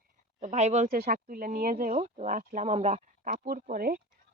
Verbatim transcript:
তো ভাই বলছে শাক তুলে নিয়ে যাও, তো আসলাম আমরা কাপড় পরে